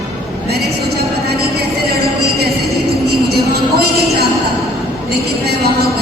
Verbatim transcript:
मैंने सोचा पता नहीं कैसे लड़ूंगी, कैसे जीतूंगी, मुझे वहाँ कोई नहीं चाहता, लेकिन मैं वहाँ